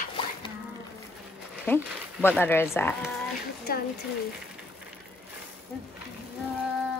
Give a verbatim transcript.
Okay, what letter is that? Uh, hooked on to me.